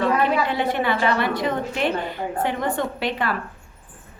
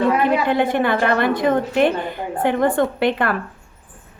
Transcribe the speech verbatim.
विठ्ठलाचे नाव. रावांचे होते सर्व सोपे काम.